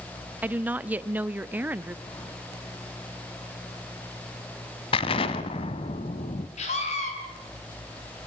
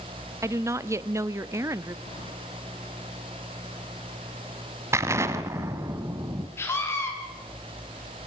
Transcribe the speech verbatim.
I do not yet know your errand. Re-